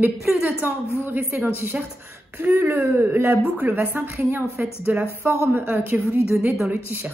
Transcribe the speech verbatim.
Mais plus de temps vous restez dans le t-shirt, plus le, la boucle va s'imprégner en fait de la forme euh, que vous lui donnez dans le t-shirt.